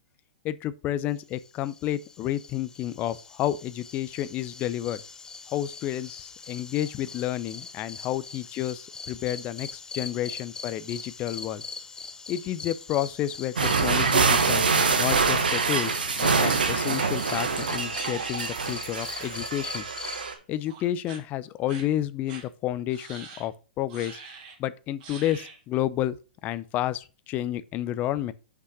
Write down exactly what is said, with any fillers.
It represents a complete rethinking of how education is delivered, how students engage with learning, and how teachers prepare the next generation for a digital world. It is a process where technology becomes not just a tool, but an essential partner in shaping the future of education. Education has always been the foundation of progress, but in today's global and fast changing environment,